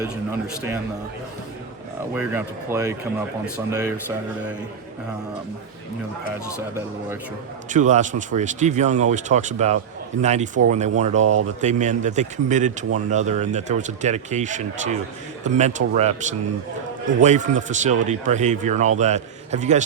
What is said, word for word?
and understand the uh, way you're going to have to play coming up on Sunday or Saturday. Um, you know, the pads just add that a little extra. Two last ones for you. Steve Young always talks about in ninety-four when they won it all that they meant that they committed to one another and that there was a dedication to the mental reps and away from the facility behavior and all that. Have you guys